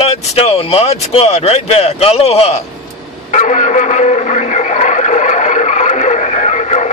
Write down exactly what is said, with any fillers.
Mudstone, Mod Squad, right back. Aloha.